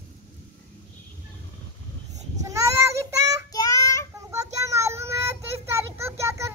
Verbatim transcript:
सुना योगिता, क्या तुमको क्या मालूम है तीस तारीख को क्या कर